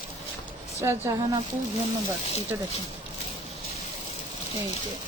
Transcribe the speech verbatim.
জাহান আপু ধন্যবাদ। এটা দেখুন, এই যে